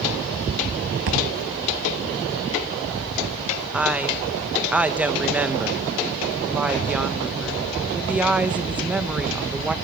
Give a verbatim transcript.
I... I don't remember, lied the onlooker, with the eyes of his memory on the white